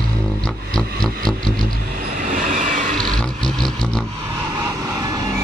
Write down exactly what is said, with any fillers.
(no speech)